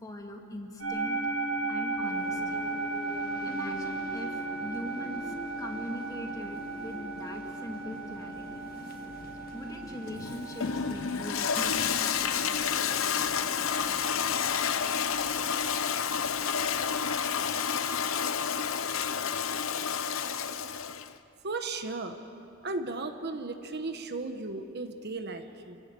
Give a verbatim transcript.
follow instinct and honesty. Imagine if humans communicated with that simple clarity. Wouldn't relationships be a lot more For sure. And dog will literally show you if they like you.